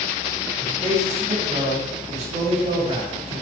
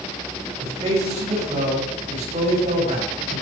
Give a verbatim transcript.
The case is confirmed, the story fell back.